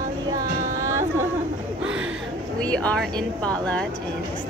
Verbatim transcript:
We are in Balat in